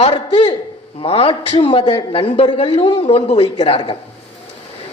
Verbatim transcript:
பார்த்து மாற்று மத நண்பர்களும் நோன்பு வைக்கிறார்கள்.